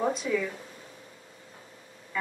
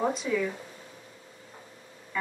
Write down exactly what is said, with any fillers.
to